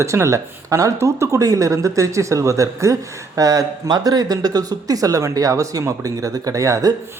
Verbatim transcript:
பிரச்சனை இல்லை. ஆனால் தூத்துக்குடியிலிருந்து திருச்சி செல்வதற்கு மதுரை திண்டுக்கல் சுற்றி செல்ல வேண்டிய அவசியம் அப்படிங்கிறது கிடையாது.